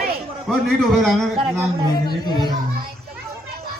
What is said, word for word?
हो नीट उभे राहणार नीट उभे राहणार